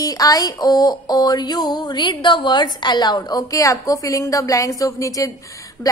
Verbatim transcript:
E, I, O और U, read the words aloud. Okay, आपको filling the blanks जो नीचे